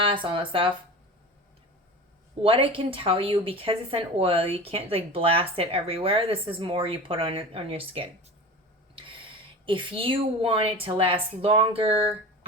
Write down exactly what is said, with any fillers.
all that stuff. What I can tell you, because it's an oil, you can't like blast it everywhere. This is more you put on on your skin. If you want it to last longer,